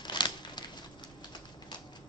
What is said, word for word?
(no speech)